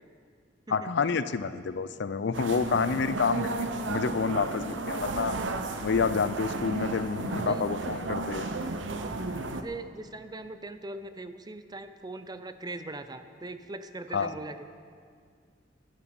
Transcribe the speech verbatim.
हाँ, कहानी अच्छी बनी देखो उस समय वो वो कहानी मेरी काम गई। मुझे फ़ोन वापस मिल गया, वरना वही आप जानते हो स्कूल में फिर पापा को फ़ोन करते। जैसे जिस टाइम पे हम लोग टेंथ ट्वेल्थ में थे उसी टाइम फोन का थोड़ा क्रेज बढ़ा था, तो एक फ्लेक्स करते थे हम लोग हाँ, जाके।